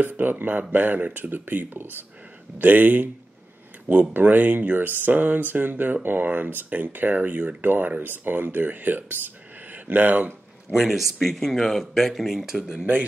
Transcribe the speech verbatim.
lift up my banner to the peoples. They will bring your sons in their arms and carry your daughters on their hips. Now, when it's speaking of beckoning to the nation,